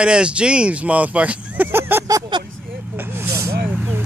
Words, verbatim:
ass jeans, motherfucker.